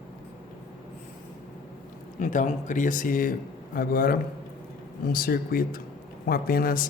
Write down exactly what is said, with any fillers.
Então, cria-se agora um circuito com apenas